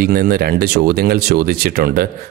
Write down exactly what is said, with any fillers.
നിന്ന് രണ്ട് ചോദ്യങ്ങൾ ചോദിച്ചിട്ടുണ്ട്.